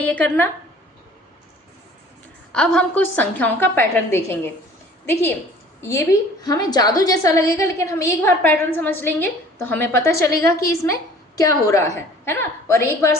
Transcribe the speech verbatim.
ये करना। अब हम कुछ संख्याओं का पैटर्न देखेंगे। देखिए ये भी हमें जादू जैसा लगेगा, लेकिन हम एक बार पैटर्न समझ लेंगे तो हमें पता चलेगा कि इसमें क्या हो रहा है, है ना। और एक बार